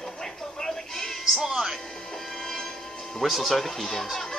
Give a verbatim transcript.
The whistles are the key. Slide! The whistles are the key, guys.